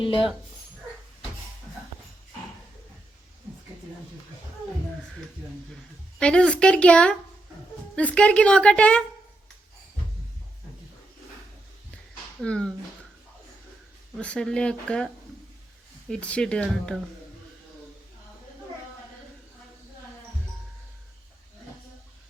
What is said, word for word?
ഇല്ല. അതിന് നിസ്കരിക്ക നിസ്കരിക്ക് നോക്കട്ടെ. മസാലയൊക്കെ ഇടിച്ചിടുകയാണ് കേട്ടോ.